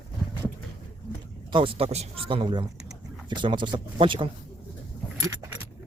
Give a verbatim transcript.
Та ось так ось встановлюємо. Фіксуємо це все пальчиком.